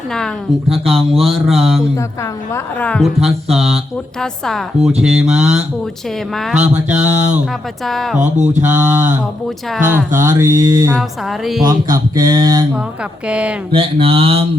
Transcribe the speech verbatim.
นังอุทกังวรังอุทกังวรังพุทธัสสะพุทธัสสะปูเชมะปูเชมะข้าพเจ้าข้าพเจ้าขอบูชาขอบูชาข้าวสาลีข้าวสาลีพร้อมกับแกงพร้อมกับแกงและน้ำ